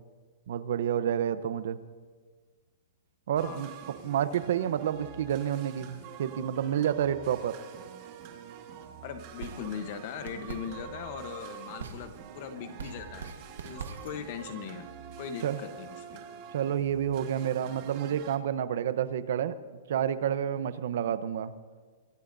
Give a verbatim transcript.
बहुत बढ़िया हो जाएगा ये तो मुझे। और मार्केट सही है मतलब इसकी गन्ने उन्ने की खेती, मतलब मिल जाता है रेट प्रॉपर? अरे बिल्कुल मिल जाता है, रेट भी मिल जाता है और माल पूरा पूरा बिक भी जाता है, तो उसकी कोई टेंशन नहीं है, कोई दिक्कत नहीं है उसकी। चलो ये भी हो गया मेरा, मतलब मुझे एक काम करना पड़ेगा, दस एकड़ है, चार एकड़ में मैं मशरूम लगा दूंगा।